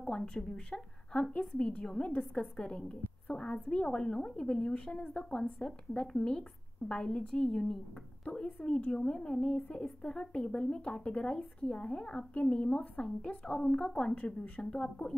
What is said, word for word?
contribution हम इस video में डिस्कस करेंगे. So as we all know, evolution is the concept that makes biology unique. तो इस वीडियो में मैंने इसे इस तरह टेबल में कैटेगराइज किया है, आपके नेम ऑफ साइंटिस्ट और उनका कंट्रीब्यूशन. तो आपको